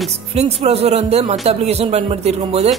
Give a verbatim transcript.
ஃப்ளிங்க்ஸ் browser வந்து மற்ற application பயன்படுத்தி இருக்கும்போது